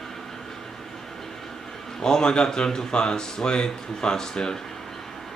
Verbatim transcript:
Oh my god, turn too fast, way too fast there.